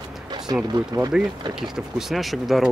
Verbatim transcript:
Надо будет воды, каких-то вкусняшек в дорогу.